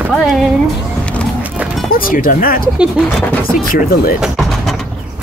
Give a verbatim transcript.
Fun! Once you're done that, secure the lid.